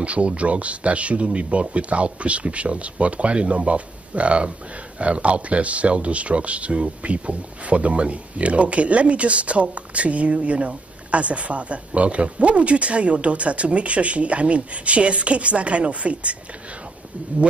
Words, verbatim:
controlled drugs that shouldn't be bought without prescriptions, but quite a number of um, um, outlets sell those drugs to people for the money, you know. Okay, let me just talk to you, you know, as a father. Okay. What would you tell your daughter to make sure she, I mean, she escapes that kind of fate? Well,